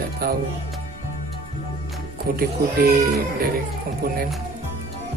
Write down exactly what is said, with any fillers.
tidak tahu kode-kode dari komponen.